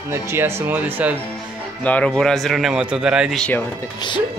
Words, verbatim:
Znači ja sam ovdje sad, dobro Burazeru nema to da radiš, evo te.